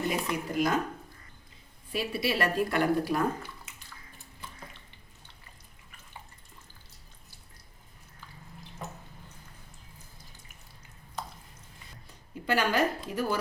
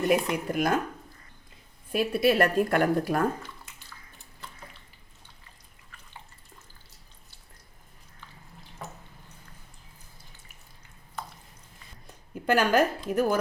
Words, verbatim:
இதில் சேர்த்துடலாம். சேர்த்துட்டு எல்லாத்தையும் கலந்துக்கலாம். இப்போ நம்ம இது ஒரு